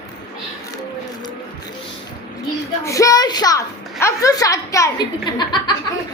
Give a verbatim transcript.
শেরশাহ একশো ষাট